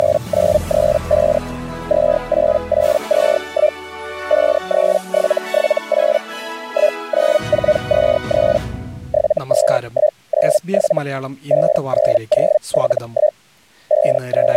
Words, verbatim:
നമസ്കാരം. S B S Malayalam ഇന്നത്തെ വാർത്തയിലേക്ക് സ്വാഗതം. ഇന്ന്